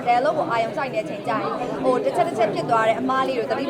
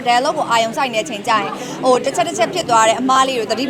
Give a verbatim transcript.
တယ်လို့ကိုအာယုံဆိုင်နေချိန်ကြရင်ဟိုတစ်ချက်တစ်ချက်ဖြစ်သွားတဲ့အမားလေးတွေသတိ